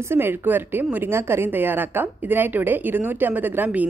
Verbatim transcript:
ബീൻസും മെഴുക്കുവരട്ടിയും മുരിങ്ങാക്കറിയും തയ്യാറാക്കാം. ഇതിനായിട്ട് ഇവിടെ ഇരുന്നൂറ്റി അമ്പത് ഗ്രാം ബീൻസ്